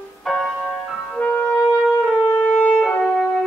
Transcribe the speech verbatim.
(no speech)